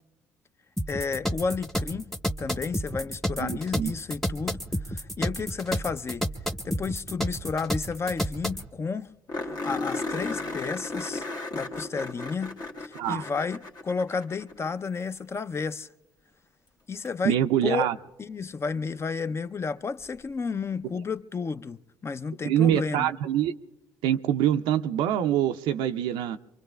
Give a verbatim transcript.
É, o alecrim também, você vai misturar isso e tudo. E aí o que, que você vai fazer? Depois disso tudo misturado, aí você vai vir com a, as três peças da costelinha ah. e vai colocar deitada nessa travessa. E você vai mergulhar. Pôr, isso, vai, vai mergulhar. Pode ser que não, não cubra tudo, mas não tem problema. Metade ali tem que cobrir um tanto bom ou você vai vir na...